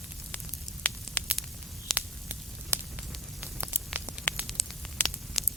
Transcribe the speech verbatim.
(no speech)